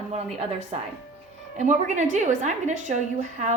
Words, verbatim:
and one on the other side. And what we're gonna do is I'm gonna show you how